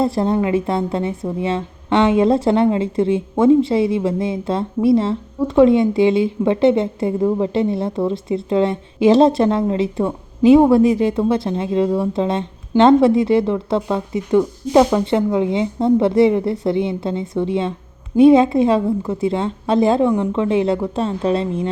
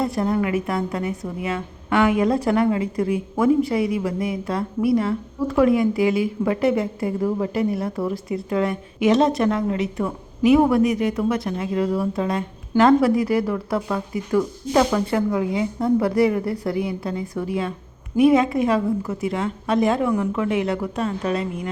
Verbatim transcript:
ಚೆನ್ನಾಗಿ ನಡೀತಾ ಅಂತಾನೆ ಸೂರ್ಯ. ಹಾಂ ಎಲ್ಲ ಚೆನ್ನಾಗಿ ನಡೀತೀರಿ, ಒಂದು ನಿಮಿಷ ಇರಿ ಬಂದೆ ಅಂತ ಮೀನಾ ಕೂತ್ಕೊಳ್ಳಿ ಅಂತೇಳಿ ಬಟ್ಟೆ ಬ್ಯಾಗ್ ತೆಗೆದು ಬಟ್ಟೆನೆಲ್ಲ ತೋರಿಸ್ತಿರ್ತಾಳೆ. ಎಲ್ಲ ಚೆನ್ನಾಗಿ ನಡೀತು, ನೀವು ಬಂದಿದ್ರೆ ತುಂಬ ಚೆನ್ನಾಗಿರೋದು ಅಂತಾಳೆ. ನಾನು ಬಂದಿದ್ರೆ ದೊಡ್ಡ ತಪ್ಪಾಗ್ತಿತ್ತು, ಇಂಥ ಫಂಕ್ಷನ್ಗಳಿಗೆ ನಾನು ಬರದೇ ಇರೋದೇ ಸರಿ ಅಂತಾನೆ ಸೂರ್ಯ. ನೀವು ಯಾಕ್ರಿ ಹಾಗೆ ಅಂದ್ಕೋತೀರಾ, ಅಲ್ಲಿ ಯಾರು ಹಂಗೆ ಅಂದ್ಕೊಂಡೇ ಇಲ್ಲ ಗೊತ್ತಾ ಅಂತಾಳೆ ಮೀನಾ.